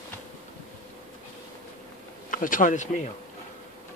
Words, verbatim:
Let's try this meal.